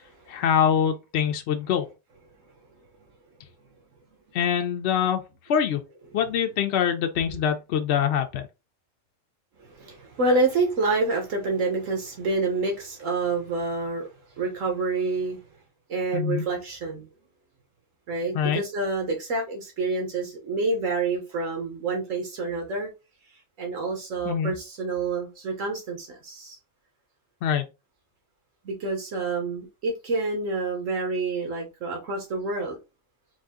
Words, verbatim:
how things would go. And uh, for you, what do you think are the things that could uh, happen? Well, I think life after pandemic has been a mix of uh, recovery and Mm-hmm. reflection, right? Right? Because uh, the exact experiences may vary from one place to another, and also Mm-hmm. personal circumstances. Right. Because um, it can uh, vary like uh, across the world.